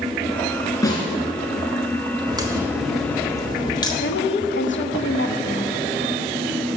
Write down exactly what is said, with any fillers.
Memories and certain lessons.